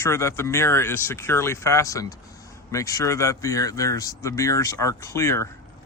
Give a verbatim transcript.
sure that the mirror is securely fastened. Make sure that the, there's, the mirrors are clear